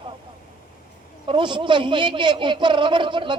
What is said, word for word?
और उस पहिए के ऊपर रबड़